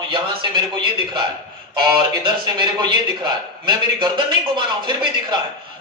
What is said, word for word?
यहां से मेरे को ये दिख रहा है और इधर से मेरे को ये दिख रहा है, मैं मेरी गर्दन नहीं घुमा रहा हूं फिर भी दिख रहा है।